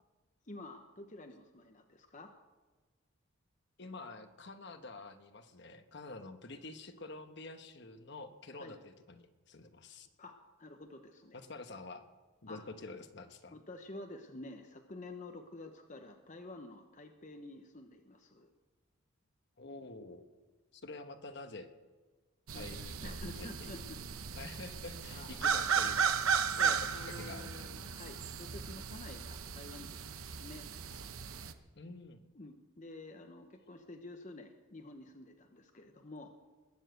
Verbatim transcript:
今、どちらにお住まいなんですか？今、カナダにいますね。カナダのブリティッシュコロンビア州のケローナというはい。ところに住んでます。あ、なるほどですね。松原さんはど、どちあ、らです、なんですか？私はですね、昨年のろくがつから台湾の台北に住んでいます。おおー、それはまたなぜ台、台北に行くのというか、どういったきっかけがあるんですか？はい、私の家内が台湾人なんですね。うん。うん、で、あの結婚して十数年日本に住んでたんですけれども、